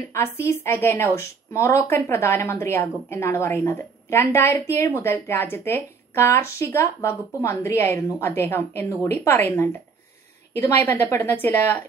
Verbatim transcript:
Azeez അഗനൌഷ് Moroccan പ്രധാനമന്ത്രിയാകും എന്നാണ് പറയുന്നത്. രണ്ടായിരത്തി ഏഴ് മുതൽ രാജ്യത്തെ കാർഷിക വകുപ്പ് മന്ത്രിയായിരുന്നു അദ്ദേഹം എന്നുകൂടി പറയുന്നുണ്ട്. ഇതുമായി ബന്ധപ്പെടുന്ന ചില